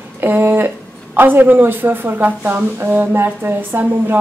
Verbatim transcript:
Azért mondom, hogy fölforgattam, mert számomra